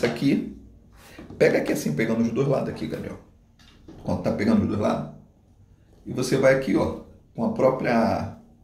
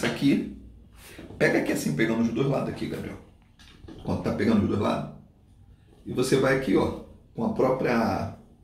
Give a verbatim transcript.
aqui. Pega aqui assim, pegando os dois lados aqui, Gabriel. Quando tá pegando os dois lados. E você vai aqui, ó, com a própria